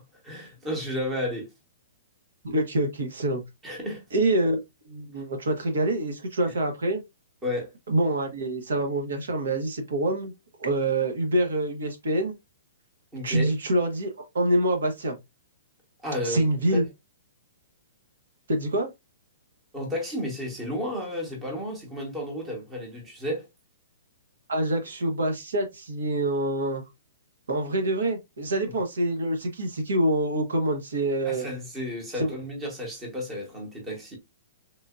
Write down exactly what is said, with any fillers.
Ça, je suis jamais allé. Ok, ok, excellent. Et euh, bon, tu vas te régaler. Et ce que tu vas faire après, Ouais. bon, allez, ça va me revenir cher, mais vas-y, c'est pour Rome. Euh, Uber euh, U S P N, tu, dis- Ok. tu leur dis emmenez-moi à Bastia. Ah, C'est euh, une ville. T'as dit quoi? en taxi, mais c'est c'est loin, euh, c'est pas loin. C'est combien de temps de route à peu près les deux, tu sais? Ajaccio-Bastia, qui est en... en vrai de vrai. Ça dépend, c'est le... c'est qui? C'est qui aux, aux commandes? C'est. Ah, euh, ça, c'est c'est à c'est- toi de me dire ça, je sais pas, ça va être un de tes taxis.